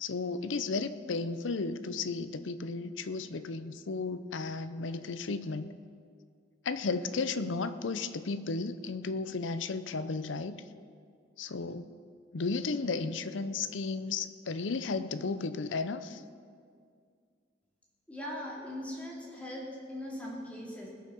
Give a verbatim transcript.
So it is very painful to see the people choose between food and medical treatment. And healthcare should not push the people into financial trouble, right? So, do you think the insurance schemes really help the poor people enough? Yeah, insurance helps in uh, some cases,